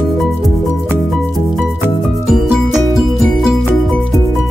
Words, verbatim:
(no speech)